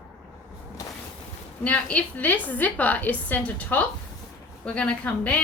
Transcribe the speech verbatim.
Now if this zipper is center top, we're going to come down